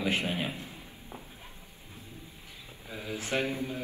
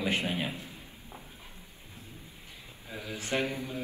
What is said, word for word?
myślenia. Zanim